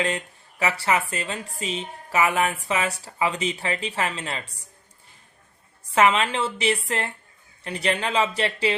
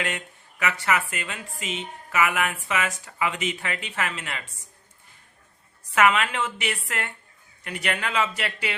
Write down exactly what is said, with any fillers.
कक्षा सेवंथ सी का lunch first, अवधि थर्टी फाइव मिनट्स। सामान्य उद्देश्य यानी जनरल ऑब्जेक्टिव